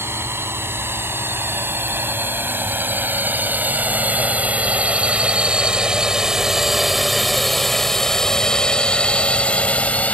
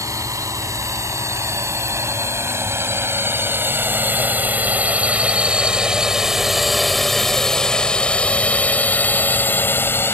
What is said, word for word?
(no speech)